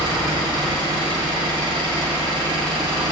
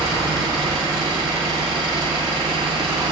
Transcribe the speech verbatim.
(no speech)